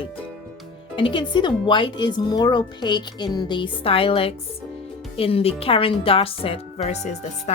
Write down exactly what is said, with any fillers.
And you can see the white is more opaque in the Stylex, in the Caran d'Ache set versus the Stylex.